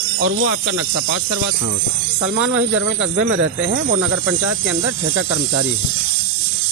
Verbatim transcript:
और वो आपका नक्शा पास करवाते हैं। सलमान वही जरवल कस्बे में रहते हैं, वो नगर पंचायत के अंदर ठेका कर्मचारी है।